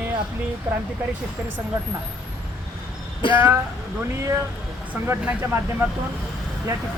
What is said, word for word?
आपली क्रांतिकारी शेतकरी संघटना या दोन्ही संघटनांच्या माध्यमातून या